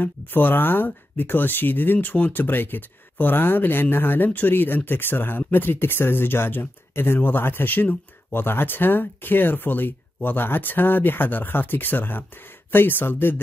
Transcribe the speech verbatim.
فورا because she didn't want to break it. فورا لأنها لم تريد أن تكسرها، ما تريد تكسر الزجاجة. إذن وضعتها شنو؟ وضعتها carefully، وضعتها بحذر، خاف تكسرها. فيصل did